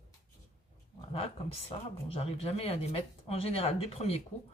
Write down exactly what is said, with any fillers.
Voilà, comme ça. Bon, j'arrive jamais à les mettre en général du premier coup.